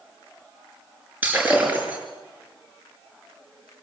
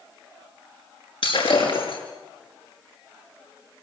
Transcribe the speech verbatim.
(no speech)